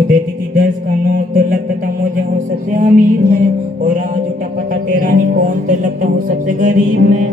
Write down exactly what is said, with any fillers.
देती थी दस का नोट तो लगता था मुझे वो सबसे अमीर में, और आज उठा पता तेरा नहीं कौन तो लगता हूँ सबसे गरीब में।